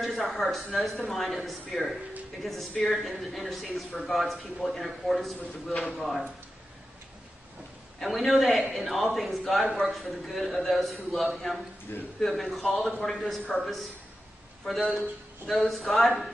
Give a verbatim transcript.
searches our hearts, knows the mind and the Spirit, because the Spirit intercedes for God's people in accordance with the will of God. And we know that in all things God works for the good of those who love him, yeah. who have been called according to his purpose. For those, those God